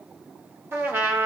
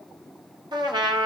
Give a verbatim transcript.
(no speech)